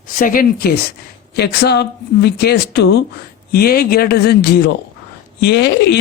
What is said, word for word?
Second case, x of case two, a greater than zero. A is